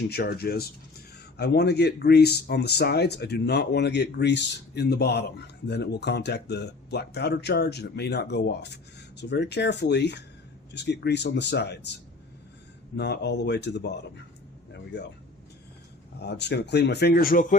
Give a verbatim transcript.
charge is. I want to get grease on the sides. I do not want to get grease in the bottom. Then it will contact the black powder charge and it may not go off. So very carefully, just get grease on the sides, not all the way to the bottom. There we go. I'm uh, just going to clean my fingers real quick.